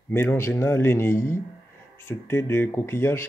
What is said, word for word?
Melongena lennei, c'était des coquillages